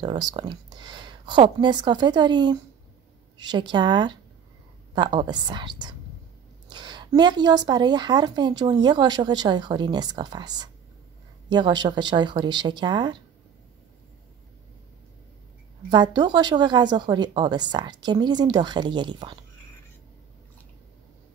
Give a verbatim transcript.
درست کنیم. خب نسکافه داریم، شکر و آب سرد. مقیاس برای هر فنجون یک قاشق چایخوری نسکافه است. یک قاشق چایخوری شکر و دو قاشق غذاخوری آب سرد که میریزیم داخل یک لیوان.